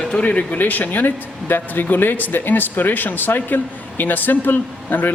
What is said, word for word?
Regulation unit that regulates the inspiration cycle in a simple and